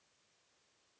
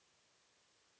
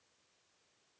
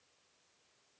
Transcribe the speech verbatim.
(no speech)